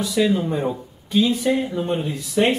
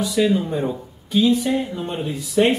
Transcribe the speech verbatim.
número quince, número dieciséis